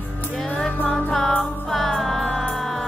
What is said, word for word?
ยืนมองท้องฟ้า